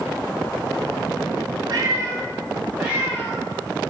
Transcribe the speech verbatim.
(no speech)